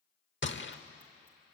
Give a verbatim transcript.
(no speech)